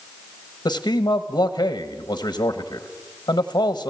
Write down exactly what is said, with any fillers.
The scheme of blockade was resorted to, and a false